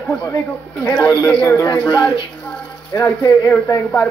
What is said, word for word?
Pussy nigga. And I tell you everything about it. And I tell you everything about it.